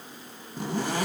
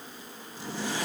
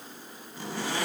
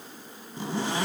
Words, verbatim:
(no speech)